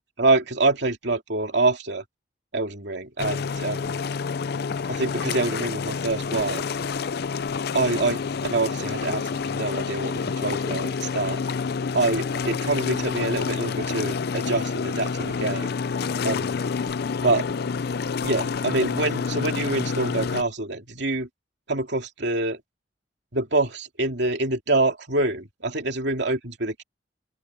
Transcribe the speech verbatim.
and I because I played Bloodborne after Elden Ring, and um, I think because Elden Ring was my first one, I I know obviously had absolutely no idea what the flow was like at the start. I it probably took me a little bit longer to adjust and adapt to the game, um, but yeah, I mean when so when you were in Stormberg Castle, then did you come across the the boss in the in the dark room? I think there's a room that opens with a